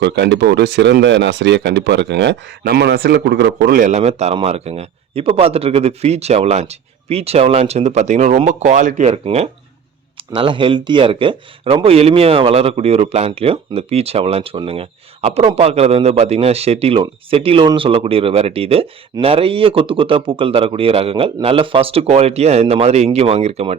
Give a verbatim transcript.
இப்போ கண்டிப்பாக ஒரு சிறந்த நர்சரியாக கண்டிப்பாக இருக்குங்க. நம்ம நர்சரியில் கொடுக்குற பொருள் எல்லாமே தரமாக இருக்குங்க. இப்போ பார்த்துட்டு இருக்கிறது பீச் அவலாஞ்ச். பீச் அவலாஞ்ச் வந்து பார்த்திங்கன்னா ரொம்ப குவாலிட்டியாக இருக்குங்க, நல்லா ஹெல்த்தியாக இருக்குது, ரொம்ப எளிமையாக வளரக்கூடிய ஒரு பிளான்ட்லேயும் இந்த பீச் அவலாஞ்ச் ஒன்றுங்க. அப்புறம் பார்க்குறது வந்து பார்த்திங்கன்னா செட்டிலோன். செட்டிலோன்னு சொல்லக்கூடிய ஒரு வெரைட்டி. இது நிறைய கொத்து கொத்தாக பூக்கள் தரக்கூடிய ரகங்கள், நல்ல ஃபஸ்ட்டு குவாலிட்டியாக இந்த மாதிரி எங்கேயும் வாங்கியிருக்க மாட்டேன்.